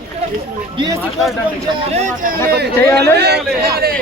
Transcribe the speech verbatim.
చేయాలి.